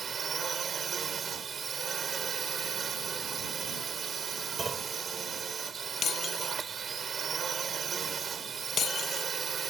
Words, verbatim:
(no speech)